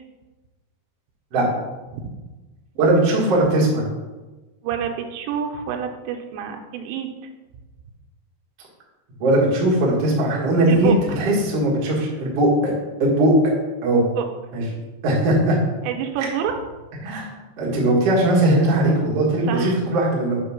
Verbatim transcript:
لا، ولا بتشوف ولا بتسمع. ولا بتشوف ولا بتسمع. الإيد. ولا بتشوف ولا بتسمع. احنا قلنا الإيد بتحس وما بتشوفش. البق البق أهو ماشي. هي دي الفزورة؟ أنت جاوبتيها عشان أنا سهلت عليك والله، قلت لك كل واحد منهم.